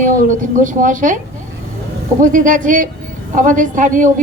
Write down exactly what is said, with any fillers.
রতিন ঘোষ মহাশয় উপস্থিত আছে আমাদের স্থানীয়